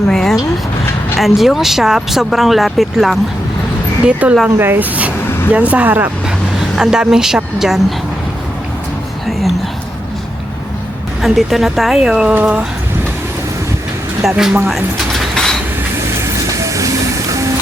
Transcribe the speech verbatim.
Amen. And yung shop, sobrang lapit lang. Dito lang guys. Diyan sa harap. Ang daming shop dyan. Ayan. Andito na tayo. Daming mga ano.